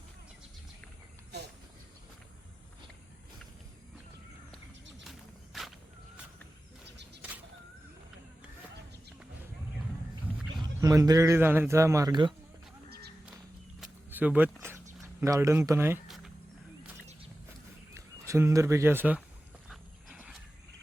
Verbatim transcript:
मंदिराकडे जाण्याचा मार्ग, सोबत गार्डन पण आहे सुंदरपैकी असं.